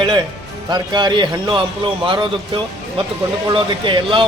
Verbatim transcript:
ಸರ್ಕಾರಿ ಹಣ್ಣು ಹಂಪಲು ಮಾರೋದಕ್ಕೆ ಮತ್ತು ಕೊಂಡುಕೊಳ್ಳೋದಕ್ಕೆ ಎಲ್ಲ